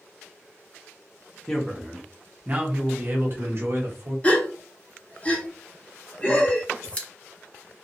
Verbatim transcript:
Dear Bernard, now he will be able to enjoy the for-